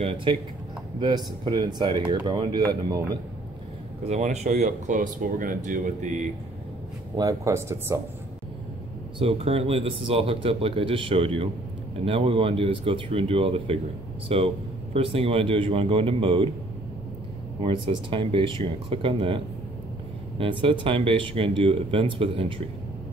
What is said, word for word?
I'm going to take this and put it inside of here, but I want to do that in a moment because I want to show you up close what we're going to do with the LabQuest itself. So currently this is all hooked up like I just showed you, and now what we want to do is go through and do all the figuring. So first thing you want to do is you want to go into mode, and where it says time based you're going to click on that, and instead of time based you're going to do events with entry.